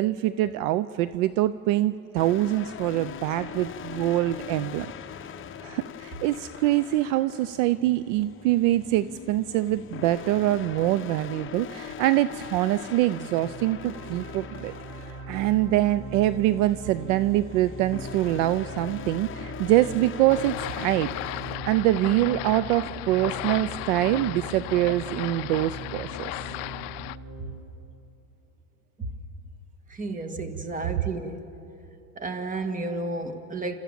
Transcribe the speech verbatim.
well fitted outfit without paying thousands for a bag with gold emblem. It's crazy how society equates expensive with better or more valuable, and it's honestly exhausting to keep up with. And then everyone suddenly pretends to love something just because it's hype, and the real art of personal style disappears in those process. Yes, exactly. And you know, like